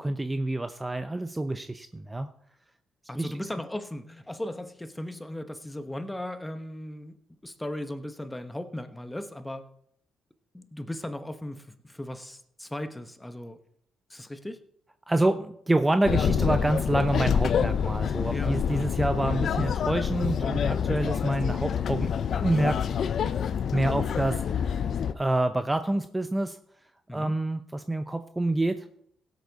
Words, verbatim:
könnte irgendwie was sein. Alles so Geschichten, ja. Das Also, du bist da Wichtigste noch offen. Ach so, das hat sich jetzt für mich so angehört, dass diese Ruanda, ähm, Story so 'n bisschen dein Hauptmerkmal ist, aber du bist da noch offen f für was Zweites. Also, ist das richtig? Also, die Ruanda-Geschichte war ganz lange mein Hauptmerkmal so, aber Ja. dies dieses Jahr war 'n bisschen enttäuschend und aktuell ist mein Hauptaugenmerk mehr auf das, äh, Beratungsbusiness, Mhm. ähm, was mir im Kopf rumgeht.